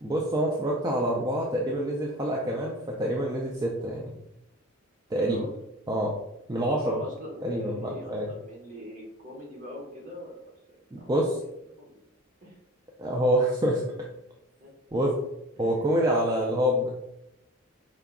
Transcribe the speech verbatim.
بص انا اتفرجت على أربعة تقريبا، نزل حلقة كمان فتقريبا نزل ستة يعني. تقريبا. اه من هو عشرة اصلا تقريبا، لا يعني مش عارف. اصلا mainly كوميدي بقى وكده، ولا اصل عامة بص كده كده كوميدي. هو بص هو كوميدي على اللي هو